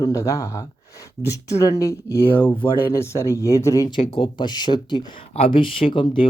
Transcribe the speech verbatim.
ఉండగా దుష్టుడండి ఎవడైనా సరే ఎదిరించే గొప్ప శక్తి అభిషేకం దేవుడు